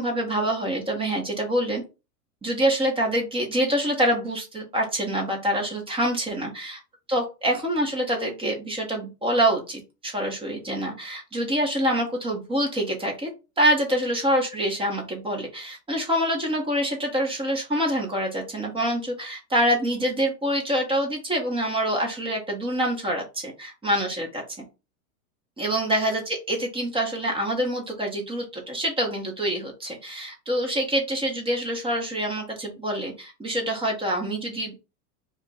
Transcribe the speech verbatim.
ভাবে ভাবা হয়নি। তবে হ্যাঁ, যেটা বললেন, যদি আসলে তাদেরকে যেহেতু আসলে তারা বুঝতে পারছেন না বা তারা আসলে থামছে না। তো এখন আসলে তাদেরকে বিষয়টা বলা উচিত সরাসরি যে, না, যদি আসলে আমার কোথাও ভুল থেকে থাকে, তারা যাতে আসলে সরাসরি এসে আমাকে বলে। মানে সমালোচনা করে সেটা তো আসলে সমাধান করা যাচ্ছে না। বরঞ্চ তারা নিজেদের পরিচয়টাও দিচ্ছে এবং আমারও আসলে একটা দুর্নাম ছড়াচ্ছে মানুষের কাছে। এবং দেখা যাচ্ছে এতে কিন্তু আসলে আমাদের মধ্যকার যে দূরত্বটা সেটাও কিন্তু তৈরি হচ্ছে। তো সেক্ষেত্রে সে যদি আসলে সরাসরি আমার কাছে বলে, বিষয়টা হয়তো আমি যদি